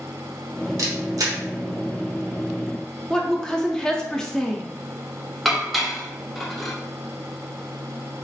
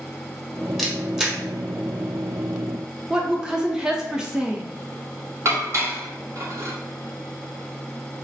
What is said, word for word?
What will Cousin Hesper say?